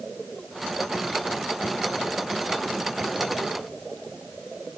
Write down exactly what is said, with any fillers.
(no speech)